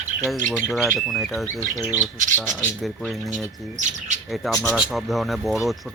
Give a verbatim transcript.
ঠিক আছে বন্ধুরা, দেখুন এটা হচ্ছে সেই ওষুধটা আমি বের করে নিয়েছি। এটা আপনারা সব ধরনের বড় ছোট